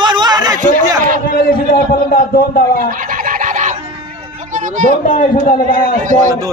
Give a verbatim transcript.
दोन धावा दोन धावा सुद्धा